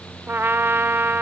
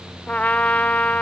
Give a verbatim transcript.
(no speech)